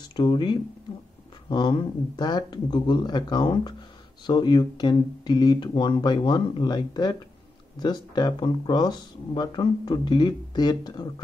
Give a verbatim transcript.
story from that Google account. So you can delete one by one like that. Just tap on cross button to delete that